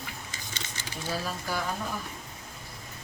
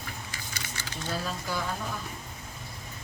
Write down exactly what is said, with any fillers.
Yan lang ka, ano ah.